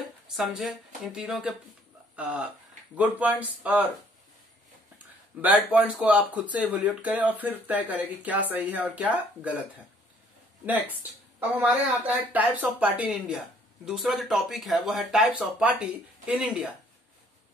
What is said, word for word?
समझे इन तीनों के गुड पॉइंट्स और बैड पॉइंट्स को आप खुद से इवैल्यूएट करें और फिर तय करें कि क्या सही है और क्या गलत है। नेक्स्ट, अब हमारे यहाँ आता है types of party in India. दूसरा जो टॉपिक है वो है types of party in India.